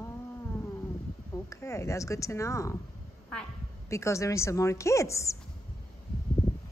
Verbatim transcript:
Oh, okay, that's good to know. Why? Because there is some more kids.